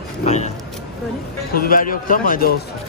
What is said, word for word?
Aynen. Böyle. Pul biber yoktu ama hadi olsun.